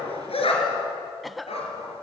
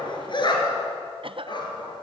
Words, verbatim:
(no speech)